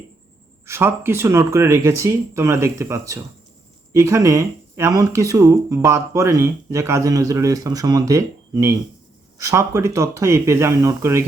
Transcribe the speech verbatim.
সব কিছু নোট করে রেখেছি, তোমরা দেখতে পাচ্ছ। এখানে এমন কিছু বাদ পড়েনি যা কাজী নজরুল ইসলাম সম্বন্ধে নেই। সবকটি তথ্য এই পেজে আমি নোট করে রেখেছি।